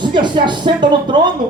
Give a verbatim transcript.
se assenta no trono,